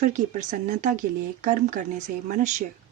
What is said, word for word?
ईश्वर की प्रसन्नता के लिए कर्म करने से मनुष्य